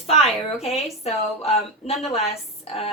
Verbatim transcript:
fire, okay? So um, nonetheless, uh,